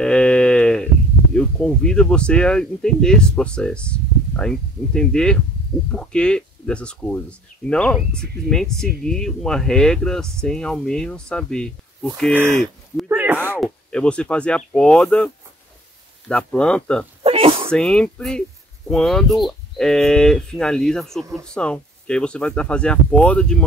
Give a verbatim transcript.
é, eu convido você a entender esse processo, a entender o porquê dessas coisas. E não simplesmente seguir uma regra sem ao menos saber. Porque o ideal é você fazer a poda da planta sempre quando é, finaliza a sua produção. Que aí você vai fazer a poda de